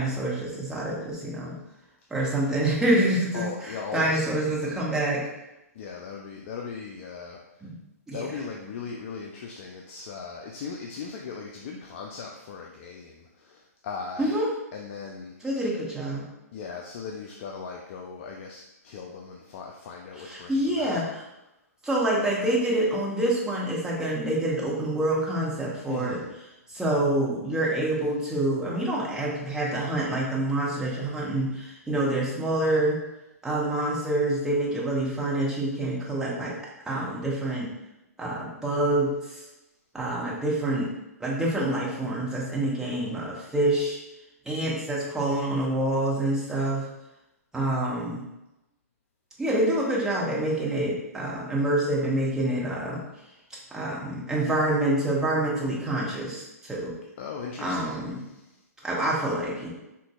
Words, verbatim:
Dinosaurs just decided just, you know, or something. oh, yeah, Dinosaurs was to come back. Yeah, that would be that would be uh, that yeah. would be like really really interesting. It's uh, it seems it seems like like it's a good concept for a game. Uh, mm-hmm. And then they did a good job. Yeah, so then you just gotta like go, I guess, kill them and fi- find out which one. Yeah. So like like they did it on this one. It's like a they did an open world concept for it. So you're able to. I mean, you don't have have to hunt like the monster that you're hunting. You know, they're smaller uh, monsters. They make it really fun that you can collect like um, different uh, bugs, uh, different like different life forms that's in the game. Uh, fish, ants that's crawling on the walls and stuff. Um, yeah, they do a good job at making it uh, immersive and making it uh, um, environmental, environmentally conscious too. Oh, interesting. Um, I, I feel like